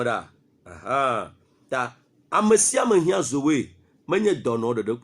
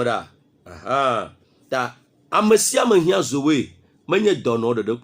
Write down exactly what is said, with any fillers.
Aha. Ta amesia me hia zowe menye dono de